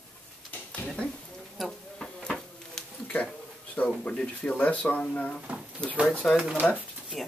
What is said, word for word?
Anything? No. Okay. So, but did you feel less on uh, this right side than the left? Yeah.